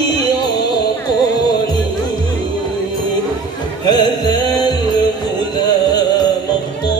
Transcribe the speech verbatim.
هذا الغلام